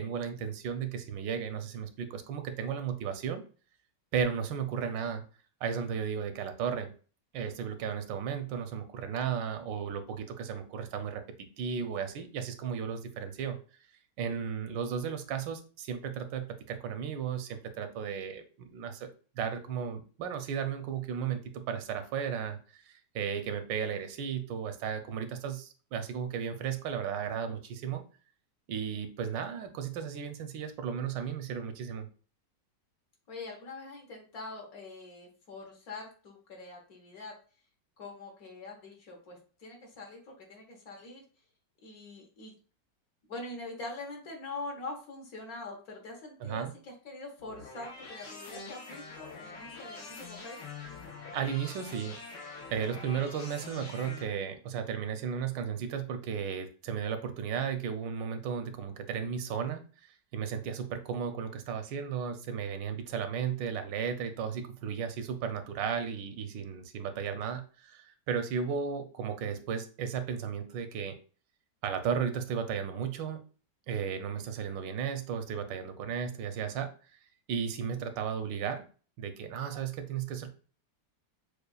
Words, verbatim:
tengo la intención de que sí me llegue, no sé si me explico. Es como que tengo la motivación, pero no se me ocurre nada. Ahí es donde yo digo de que a la torre, eh, estoy bloqueado en este momento, no se me ocurre nada, o lo poquito que se me ocurre está muy repetitivo y así, y así es como yo los diferencio. En los dos de los casos siempre trato de platicar con amigos, siempre trato de mm, hacer- dar como, bueno, sí, darme un, como que un momentito para estar afuera, eh, que me pegue el airecito, está, como ahorita estás así como que bien fresco, la verdad agrada muchísimo. Y pues nada, cositas así bien sencillas, por lo menos a mí me sirven muchísimo. Oye, ¿alguna vez has intentado eh, forzar tu creatividad? Como que has dicho, pues tiene que salir porque tiene que salir y, y bueno, inevitablemente no, no ha funcionado, pero ¿te has sentido así Ajá. que has querido forzar tu creatividad? ¿Te has visto en ese, en ese papel? Al inicio sí. Eh, los primeros dos meses me acuerdo que, o sea, terminé haciendo unas cancioncitas porque se me dio la oportunidad de que hubo un momento donde como que entré en mi zona y me sentía súper cómodo con lo que estaba haciendo, se me venían beats a la mente, la letra y todo así que fluía así súper natural y y sin sin batallar nada. Pero sí hubo como que después ese pensamiento de que a la torre ahorita estoy batallando mucho, eh, no me está saliendo bien esto, estoy batallando con esto y así, así. Y sí me trataba de obligar de que no, ¿sabes qué? Tienes que ser